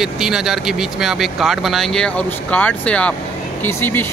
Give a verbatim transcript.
तीन हज़ार के बीच में आप एक कार्ड बनाएंगे और उस कार्ड से आप किसी भी